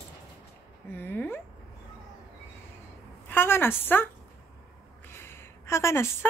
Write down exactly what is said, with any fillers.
응? 화가 났어? 화가 났어?